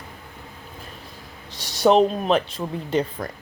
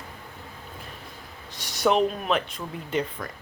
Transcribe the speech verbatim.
so much will be different.